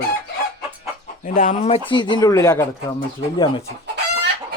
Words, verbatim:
എൻ്റെ അമ്മച്ചി ഇതിൻ്റെ ഉള്ളിലാണ് കിടക്കുക. അമ്മച്ചി, വലിയ അമ്മച്ചി.